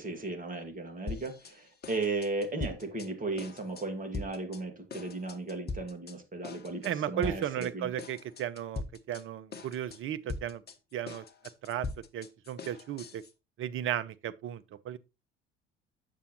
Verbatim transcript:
Sì, sì, in America, in America. E, e niente, quindi poi insomma puoi immaginare come tutte le dinamiche all'interno di un ospedale quali Eh, ma possono quali sono essere, le quindi cose che che ti hanno che ti hanno incuriosito, ti hanno ti hanno attratto, ti ti son piaciute? Le dinamiche appunto, quali